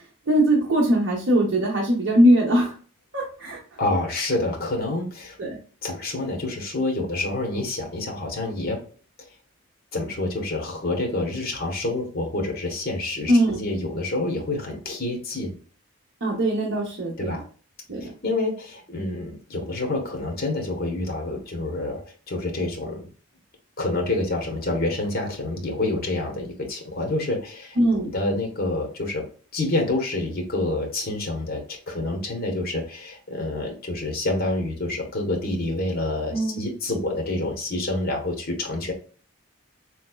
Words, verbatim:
但是这个过程还是我觉得还是比较虐的。啊，是的，可能对。怎么说呢？就是说有的时候你想一想，好像也怎么说，就是和这个日常生活或者是现实世嗯。界有的时候也会很贴近。啊，对，那倒是，对吧？对的，对的。因为，嗯，有的时候可能真的就会遇到就是就是这种可能这个叫什么叫原生家庭也会有这样的一个情况。就是你嗯。的那个就是即便都是一个亲生的，可能真的就是，呃，就是相当于就是哥哥弟弟为了嗯。牺自我的这种牺牲，然后去成全